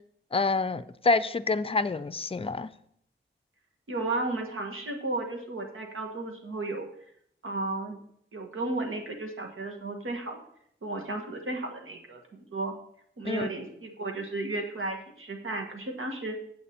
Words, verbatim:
嗯，再去跟他联系吗？有啊，我们尝试过，就是我在高中的时候有，呃，有跟我那个就小学的时候最好的，跟我相处的最好的那个同桌，我们有嗯联系过，就是约出来一起吃饭。可是当时